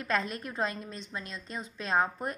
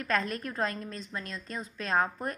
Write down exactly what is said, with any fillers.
पहले की drawing image बनी होती है उस पर आप